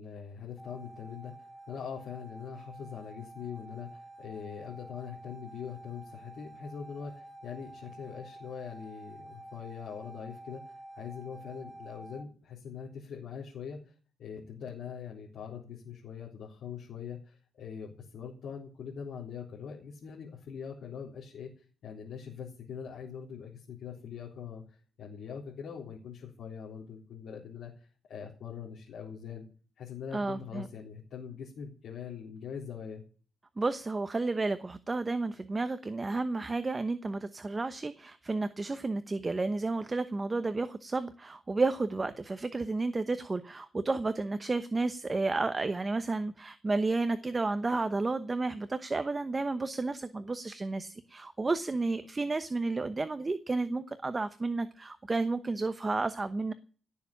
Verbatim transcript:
الهدف طبعًا من التمرين ده إن أنا آه فعلًا إن أنا أحافظ على جسمي وإن أنا آآ أبدأ طبعًا أهتم بيه وأهتم بصحتي، بحيث برضه إن هو يعني شكلي ما يبقاش اللي هو يعني رفيّع ولا ضعيف كده، عايز اللي هو فعلًا الأوزان باحس إنها تفرق معايا شوية، آآ تبدأ إنها يعني تعرّض جسمي شوية، تضخّمه شوية، آآ بس برضه طبعًا كل ده مع اللياقة، اللي هو جسمي يعني يبقى في لياقة، اللي هو ما يبقاش إيه، يعني ناشف بس كده، لأ عايز برضه يبقى جسمي كده في لياقة، يعني لياقة كده وما يكونش رفيّع برضه، يكون بدأت إن أنا آآ أتمرّن، أشيل أوزان، بحيث إن أنا آه أكون خلاص فهمت. يعني مهتم بجسمي بجميع ال من جميع الزوايا. بُص، هو خلّي بالك وحُطّها دايمًا في دماغك إن أهم حاجة إن أنت ما تتسرّعش في إنّك تشوف النتيجة، لإن زي ما قُلت لك الموضوع ده بياخد صبر وبياخد وقت، ففكرة إن أنت تدخل وتُحبَط إنّك شايف ناس آآ أ يعني مثلًا مليانة كده وعندها عضلات، ده ما يحبطكش أبدًا، دايمًا بُص لنَفْسك ما تبُصّش للناس دي، وبُص إن في ناس من اللي قُدّامك دي كانت ممكن أضعف منّك وكانت ممكن ظروفها أصعب منّك.